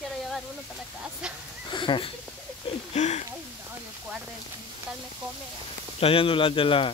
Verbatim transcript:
quiero llevar uno para la casa. Ay, no, yo guarde, tal me come. Está haciendo las de la...